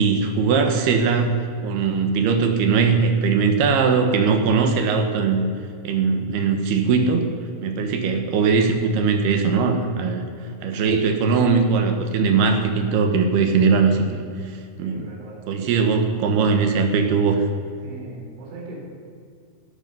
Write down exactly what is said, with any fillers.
y jugársela con un piloto que no es experimentado, que no conoce el auto en, en, en un circuito, me parece que obedece justamente eso, ¿no? Al, al rédito económico, a la cuestión de marketing y todo que le puede generar. Así que coincido con vos en ese aspecto, Hugo.